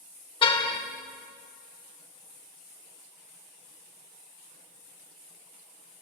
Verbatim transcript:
(no speech)